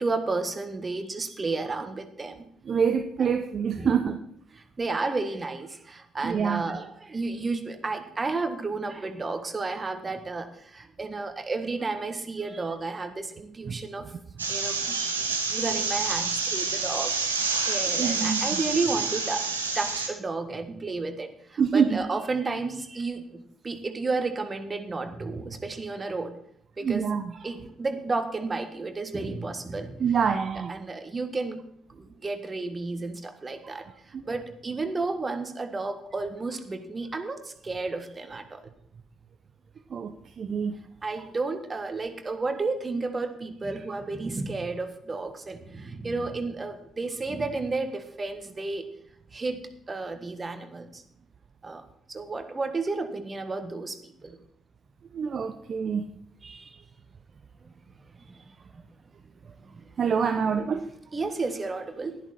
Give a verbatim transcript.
to a person, they just play around with them. Very playful. They are very nice. And Yeah. uh, you usually, I, I have grown up with dogs, so I have that, uh, you know, every time I see a dog, I have this intuition of, you know, running my hands through the dog hair, and I, I really want to tou- touch a dog and play with it. But uh, oftentimes you be- it, you are recommended not to, especially on a road, because Yeah. it, the dog can bite you. It is very possible, Yeah, yeah, and uh, you can get rabies and stuff like that. But even though once a dog almost bit me, I'm not scared of them at all. yeah. Okay. I don't uh, like. Uh, what do you think about people who are very scared of dogs? And you know, in uh, they say that in their defense, they hit uh, these animals. Uh, so, what what is your opinion about those people? Okay. Hello, am I audible? Yes, yes, you're audible.